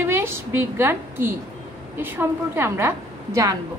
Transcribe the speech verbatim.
পরিবেশ বিজ্ঞান কি এ সম্পর্কে আমরা জানবো।